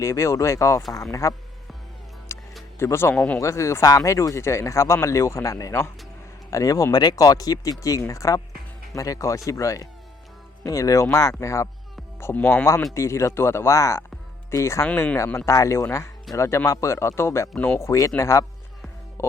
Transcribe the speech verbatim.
เลเวลด้วยก็ฟาร์มนะครับจุดประสงค์ของผมก็คือฟาร์มให้ดูเฉยๆนะครับว่ามันเร็วขนาดไหนเนาะอันนี้ผมไม่ได้กอคลิปจริงๆนะครับไม่ได้กอคลิปเลยนี่เร็วมากนะครับผมมองว่ามันตีทีละตัวแต่ว่าตีครั้งหนึ่งเนี่ยมันตายเร็วนะเดี๋ยวเราจะมาเปิดออโต้แบบ no quest นะครับโอ